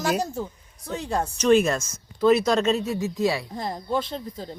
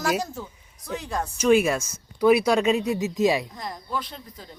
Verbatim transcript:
চুই গাছ তরি তরকারিতে দিতে হয়, হ্যাঁ গোশের ভিতরে।